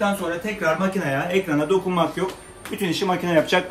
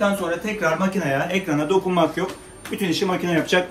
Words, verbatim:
Daha sonra tekrar makineye, ekrana dokunmak yok. Bütün işi makine yapacak.